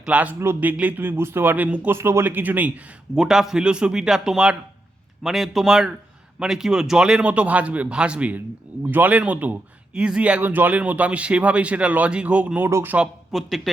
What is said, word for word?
ক্লাসগুলো দেখলেই তুমি বুঝতে পারবে মুখস্থ বলে কিছু নেই, গোটা ফিলোসফিটা তোমার মানে তোমার মানে কী বলবো জলের মতো ভাসবে ভাসবে জলের মতো ইজি, একদম জলের মতো। আমি সেভাবেই সেটা লজিক হোক নোট হোক সব প্রত্যেকটা